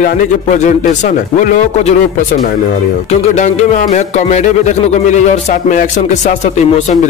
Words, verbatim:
ईरानी की प्रेजेंटेशन है वो लोगों को जरूर पसंद आने वाली है, क्योंकि डंकी में हमें कॉमेडी भी देखने को मिलेगी और साथ में एक्शन के साथ साथ इमोशन भी